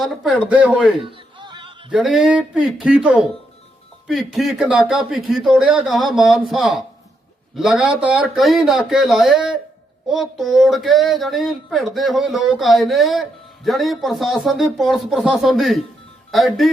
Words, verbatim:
ਭਿੜਦੇ ਹੋਏ ਜਣੀ ਭੀਖੀ ਤੋਂ ਭੀਖੀ ਇੱਕ ਨਾਕਾ ਭੀਖੀ ਤੋੜਿਆ ਗਾਹਾਂ ਮਾਨਸਾ ਲਗਾਤਾਰ ਕਈ ਨਾਕੇ ਲਾਏ ਉਹ ਤੋੜ ਕੇ ਜਣੀ ਭਿੜਦੇ ਹੋਏ ਲੋਕ ਆਏ ਨੇ ਜਣੀ ਪ੍ਰਸ਼ਾਸਨ ਦੀ ਪੁਲਿਸ ਪ੍ਰਸ਼ਾਸਨ ਦੀ ਐਡੀ